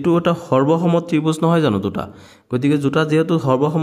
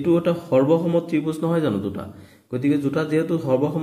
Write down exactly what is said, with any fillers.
এইটো এটা সৰ্বসম ত্ৰিভুজ নহয় জানো দুটা গতিকে দুটা যেহেতু সৰ্বসম